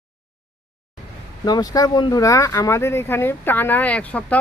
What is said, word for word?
নমস্কার বন্ধুরা, আমাদের এখানে টানা এক সপ্তাহ